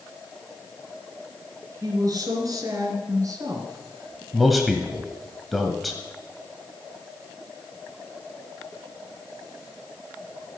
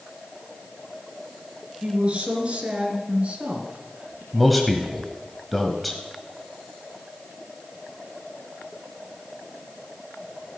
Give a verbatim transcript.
He was so sad himself. Most people don't.